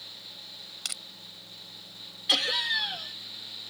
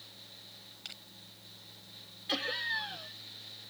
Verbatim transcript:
(no speech)